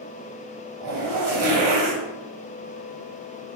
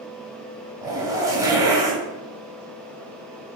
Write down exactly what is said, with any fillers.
(no speech)